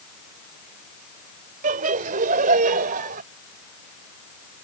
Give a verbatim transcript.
(no speech)